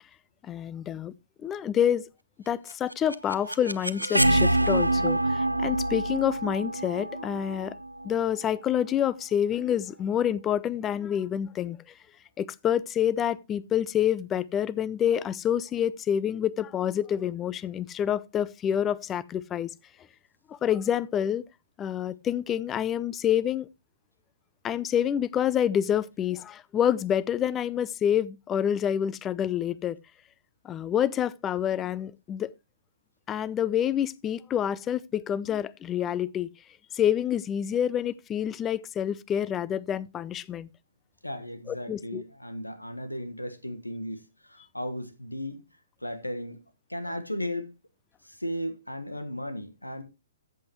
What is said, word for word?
and uh, na- there's that's such a powerful mindset shift also. And speaking of mindset, uh, the psychology of saving is more important than we even think. Experts say that people save better when they associate saving with a positive emotion instead of the fear of sacrifice. For example, uh, thinking I am saving I'm saving because I deserve peace works better than I must save or else I will struggle later. Uh, words have power, and the, and the way we speak to ourselves becomes our reality. Saving is easier when it feels like self care rather than punishment. Yeah, What do you see? exactly. And the another interesting thing is how is decluttering can actually help save and earn money. And